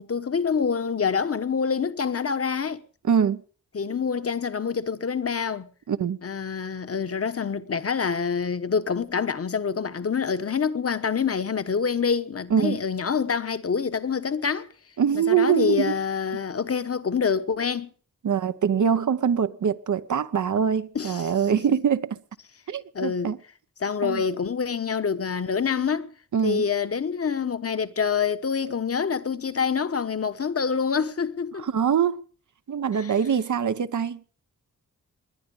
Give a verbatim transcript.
tôi không biết nó mua giờ đó mà nó mua ly nước chanh ở đâu ra ấy. Ừ. Thì nó mua chanh xong rồi mua cho tôi cái bánh bao. Ừ. À, ừ, rồi đó xong đại khái là tôi cũng cảm động, xong rồi con bạn tôi nói là ừ, tôi thấy nó cũng quan tâm đến mày, hay mày thử quen đi, mà thấy ừ. Ừ, nhỏ hơn tao hai tuổi thì tao cũng hơi cắn cắn. Và sau đó thì uh, ok thôi cũng được, quen. Rồi tình yêu không phân biệt tuổi tác bà ơi. Trời ơi. Ừ. Xong rồi cũng quen nhau được uh, nửa năm á. Ừ. Thì uh, đến uh, một ngày đẹp trời, tôi còn nhớ là tôi chia tay nó vào ngày một tháng tư luôn á. Hả? Nhưng mà đợt đấy vì sao lại chia tay?